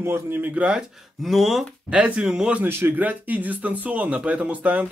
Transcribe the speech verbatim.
можно им играть, но этими можно еще играть и дистанционно, поэтому ставим